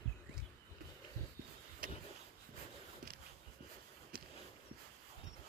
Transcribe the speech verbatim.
(no speech)